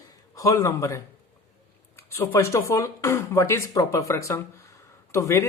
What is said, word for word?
Whole number है। So first of all what is proper fraction? तो very